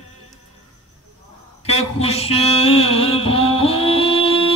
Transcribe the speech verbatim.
के खुशबू